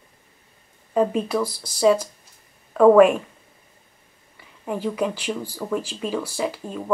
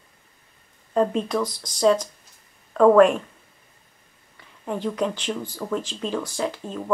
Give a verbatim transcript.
a Beatles set away. And you can choose which Beatles set you want.